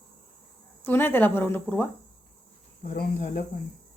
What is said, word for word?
तू नाही त्याला भरवलं पूर्वा? भरवून झालं पण